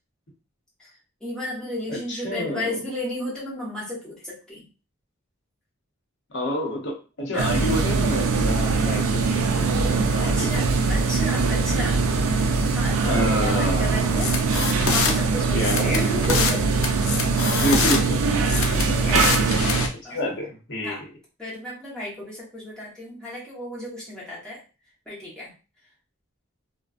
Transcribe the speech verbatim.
Even अपनी relationship अच्छा। Advice भी लेनी हो तो मैं मम्मा से पूछ सकती। ओह! तो अच्छा आंटी बोले ना मैं मैं एक्चुअली अच्छा, अच्छा, अच्छा। हाँ, अ, ठीक है, वैसे वैसे मम्मा सब कुछ क्या पूछती है। अच्छी बात है। हाँ, हुँ। फिर मैं अपने भाई को भी सब कुछ बताती हूँ, हालाँकि वो मुझे कुछ नहीं बताता है, पर ठीक है।